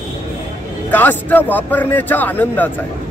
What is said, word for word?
Cast वापरण्याच्या आनंदाचा आहे।